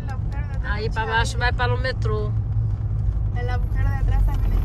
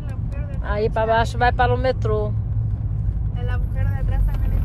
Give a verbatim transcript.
Aí pra baixo vai para o metrô.